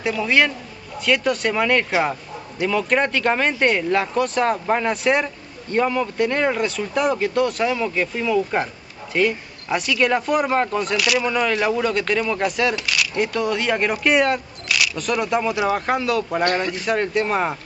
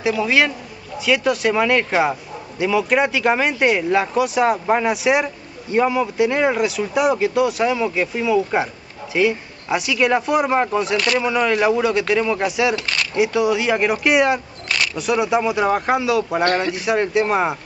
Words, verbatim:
Estemos bien, si esto se maneja democráticamente, las cosas van a ser y vamos a obtener el resultado que todos sabemos que fuimos a buscar, ¿sí? Así que la forma, concentrémonos en el laburo que tenemos que hacer estos dos días que nos quedan. Nosotros estamos trabajando para garantizar el tema